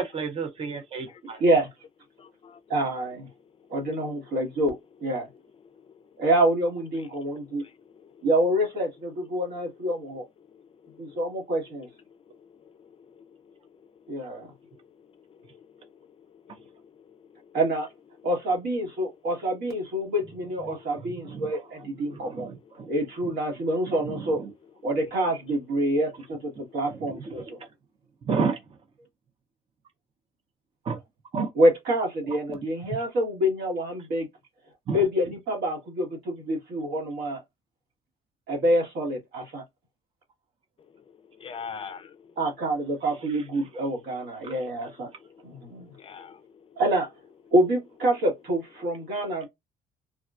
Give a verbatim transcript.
Flexo C and eight. Yeah. I don't know Flexo. Yeah. I would only think on one day. Your research, no people and I feel more. There's some more questions. Yeah. And uh, Osabi so Osabi so wait me Osabi so and didn't come on. A true Nancy Manuson so or the cars be brave to to to platforms also. With cars at the end of the year, here will be one big maybe a nipa bank could be able to be a few one more a very solid asa. Yeah. I can't be properly good our Ghana, yeah, asa. Yeah. And uh Obi Kasa to from Ghana